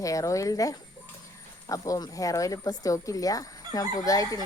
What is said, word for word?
Hair ഓയിലിൻ്റെ. അപ്പം hair oil ഇപ്പോൾ സ്റ്റോക്കില്ല. ഞാൻ പുതുതായിട്ട്